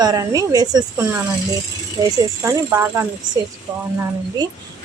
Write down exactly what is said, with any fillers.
కారాన్ని వేసేసుకున్నానండి. వేసేసుకొని బాగా మిక్స్ చేసుకున్నానండి.